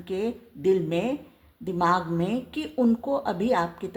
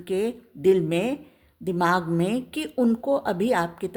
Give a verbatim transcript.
के दिल में, दिमाग में कि उनको अभी आपकी